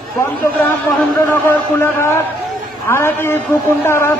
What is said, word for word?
Panchagram Mahendranagar Kulaghat হারাটি কুকুন্ডা